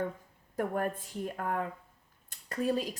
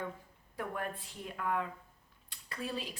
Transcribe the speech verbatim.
The words here are clearly